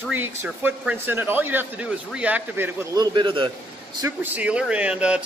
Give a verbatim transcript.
streaks or footprints in it, all you'd have to do is reactivate it with a little bit of the super sealer and uh,